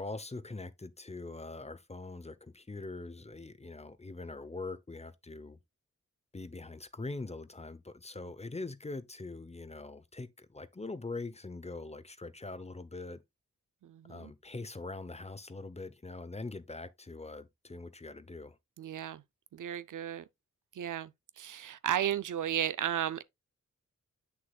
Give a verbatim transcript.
We're also connected to, uh, our phones, our computers, uh, y you know, even our work, we have to be behind screens all the time, but so it is good to, you know, take, like, little breaks and go, like, stretch out a little bit, Mhm. um, pace around the house a little bit, you know, and then get back to, uh, doing what you gotta do. Yeah, very good. Yeah, I enjoy it, um